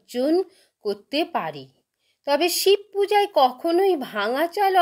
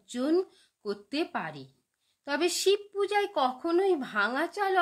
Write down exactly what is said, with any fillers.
অর্জন করতে পারি। তবে শিব পূজায় কখনোই ভাঙা চাল